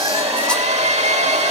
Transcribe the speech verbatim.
(no speech)